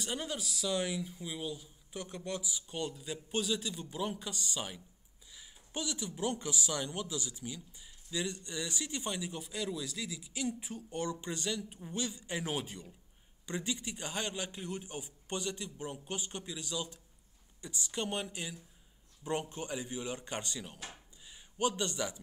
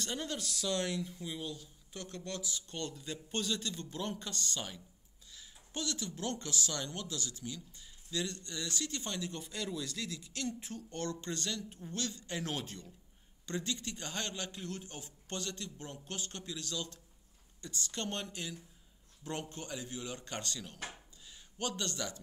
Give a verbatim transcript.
Another sign we will talk about is called the positive bronchus sign. Positive bronchus sign, what does it mean? There is a C T finding of airways leading into or present with a nodule, predicting a higher likelihood of positive bronchoscopy result. It's common in bronchoalveolar carcinoma. What does that mean?